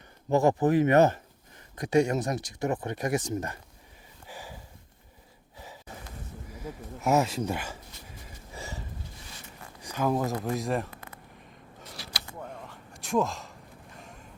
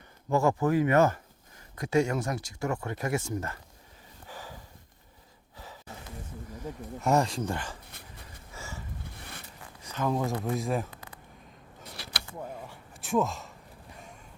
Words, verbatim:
뭐가 보이면 그때 영상 찍도록 그렇게 하겠습니다. 아, 힘들어. 상황 거서 보이세요? 추워.